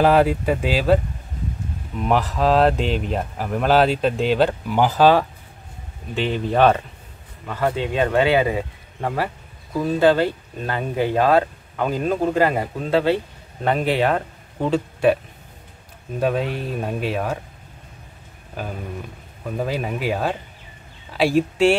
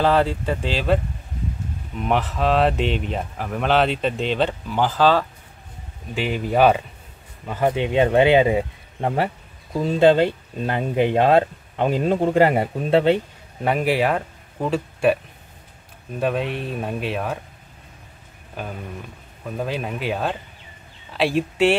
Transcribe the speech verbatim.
விமலாதித்த தேவர் மகாதேவியார். விமலாதித்த தேவர் மகாதேவியார். மகாதேவியார் வேற யார்? நம்ம குந்தவை நங்கையார். அவங்க இன்னும் கொடுக்குறாங்க. குந்தவை நங்கையார் கொடுத்த குந்தவை நங்கையார் குந்தவை நங்கையார் இத்தே